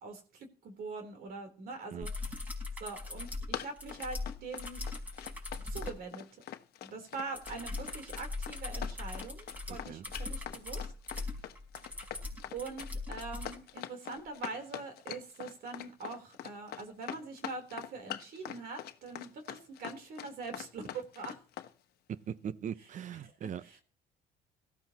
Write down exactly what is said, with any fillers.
aus Glück geboren oder, ne, also, so, und ich habe mich halt dem zugewendet. Das war eine wirklich aktive Entscheidung, war ich völlig bewusst. Und ähm, interessanterweise ist es dann auch, äh, also wenn man sich mal dafür entschieden hat, dann wird es ein ganz schöner Selbstläufer. Ja.